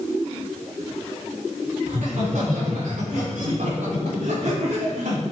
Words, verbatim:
(no speech)